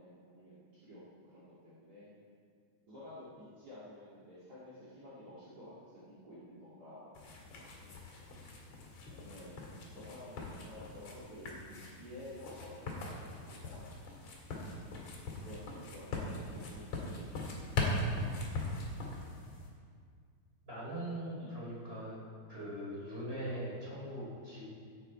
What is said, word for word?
아니면 필요 그런 것 때문에 그거라도 믿지 않으면 내 삶에서 희망이 없을 것 같아서 믿고 있는 건가. 아니면 저 사람이 정말 저것들을 위해서 그런 나는 그러니까 그 윤회 천국 집